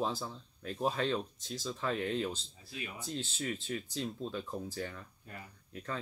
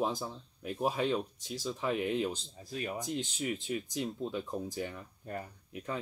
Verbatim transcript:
完善了，美国还有其实它也有继续去进步的空间啊。对啊，你看。